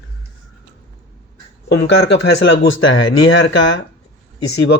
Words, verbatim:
ओमकार का फैसला गुस्ता है, निहार का इसी वक्त